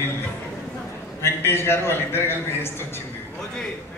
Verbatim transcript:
వెంకటేష్ గారు వాళ్ళిద్దరు కలిపి చేస్తూ వచ్చింది.